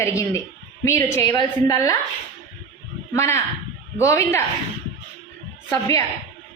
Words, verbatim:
జరిగింది. మీరు చేయవలసిందల్లా మన గోవింద సభ్య